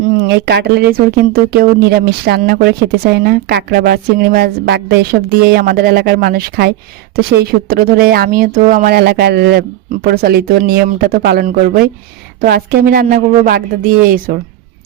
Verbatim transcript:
এই কাঁঠালের এঁচড় কিন্তু কেউ নিরামিষ রান্না করে খেতে চায় না, কাঁকড়া বা চিংড়ি মাছ বাগদা এসব দিয়েই আমাদের এলাকার মানুষ খায়। তো সেই সূত্র ধরে আমিও তো আমার এলাকার প্রচলিত নিয়মটা তো পালন করবই। তো আজকে আমি রান্না করব বাগদা দিয়ে এঁচড়।